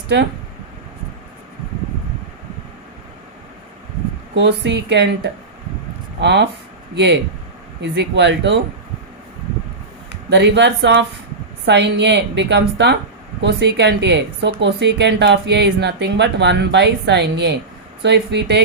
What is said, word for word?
cosecant of A is equal to the reverse of sin A becomes the cosecant A. So cosecant of A is nothing but one by sin A. So if we take